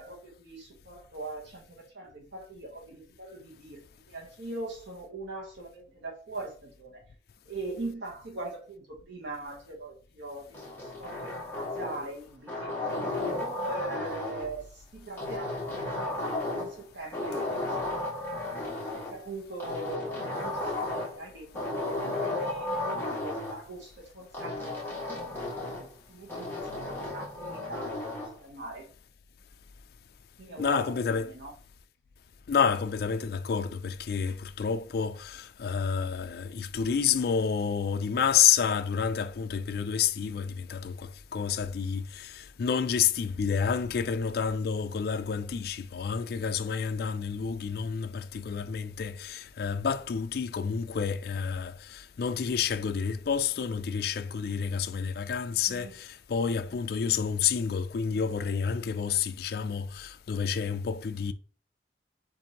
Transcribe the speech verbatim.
proprio di supporto al cento per cento, infatti ho dimenticato di dirti che anch'io sono una solamente da fuori stagione e infatti quando appunto prima ti ho, ti ho discusso iniziale il video, eh, si tratterà di settembre, appunto hai detto agosto e forse anche no, completamente, no? No, completamente d'accordo perché purtroppo eh, il turismo di massa durante appunto il periodo estivo è diventato un qualche cosa di non gestibile, anche prenotando con largo anticipo, anche casomai andando in luoghi non particolarmente eh, battuti, comunque eh, non ti riesci a godere il posto, non ti riesci a godere casomai le vacanze. Poi appunto io sono un single, quindi io vorrei anche posti, diciamo, dove c'è un po' più di